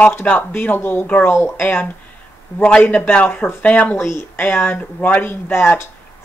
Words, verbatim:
talked about being a little girl and writing about her family and writing that